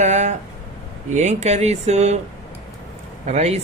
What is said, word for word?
ఏం curries? Rice